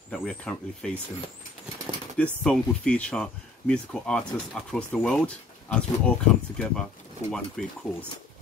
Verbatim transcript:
that we are currently facing. This song will feature musical artists across the world as we all come together for one great cause.